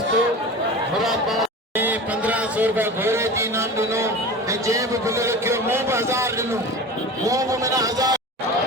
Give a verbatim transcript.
पंद्रह सौ रुपया घोड़े जी नाम दिनों जेब खुले रखियो मुंह हजार दिनों मुंह में हजार